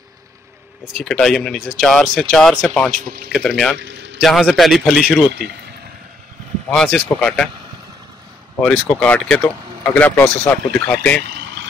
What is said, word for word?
इसकी कटाई हमने नीचे चार से चार से पाँच फुट के दरमियान, जहाँ से पहली फली शुरू होती वहाँ से इसको काटा है। और इसको काट के तो अगला प्रोसेस आपको दिखाते हैं।